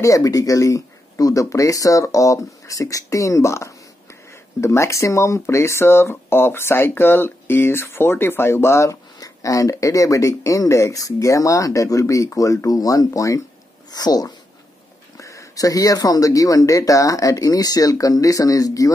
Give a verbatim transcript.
diabatically to the pressure of sixteen bar. The maximum pressure of cycle is forty-five bar and adiabatic index gamma, that will be equal to one point four. So here from the given data, at initial condition is given